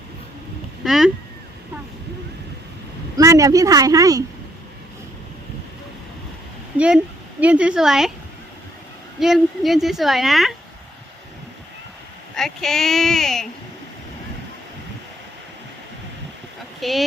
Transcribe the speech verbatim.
ฮะมาเดี๋ยวพี่ถ่ายให้ยืนยืนสวยๆยืนยืนสวยๆนะโอเคโอเค